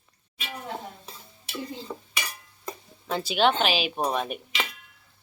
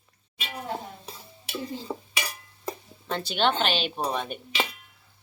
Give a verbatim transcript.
మంచిగా ఫ్రై అయిపోవాలి.